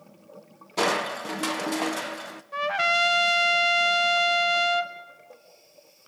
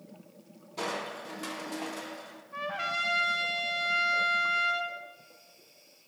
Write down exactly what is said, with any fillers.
(no speech)